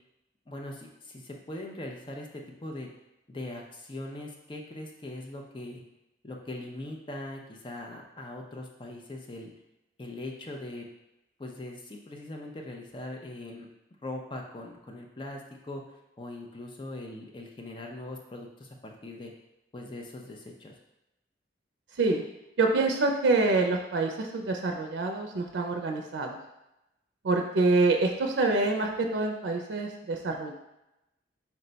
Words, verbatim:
Bueno, si si se pueden realizar este tipo de de acciones, ¿qué crees que es lo que lo que limita quizá a otros países el el hecho de, pues, de sí, precisamente realizar, em, ropa con con el plástico o incluso el el generar nuevos productos a partir de, pues, de esos desechos? Sí, yo pienso que los países subdesarrollados no están organizados, porque esto se ve más que todo en países desarrollados